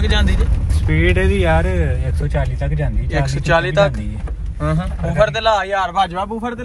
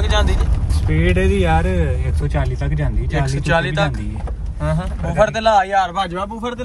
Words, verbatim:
ਜਾਂਦੀ ਸਪੀਡ ਇਹਦੀ ਯਾਰ ਇੱਕ ਸੌ ਚਾਲੀ ਤੱਕ ਜਾਂਦੀ, ਚਾਲੀ ਤੱਕ ਜਾਂਦੀ ਹੈ। ਬੂਫਰ ਤੇ ਲਾ ਯਾਰ, ਭੱਜਵਾ ਬੂਫਰ ਤੇ।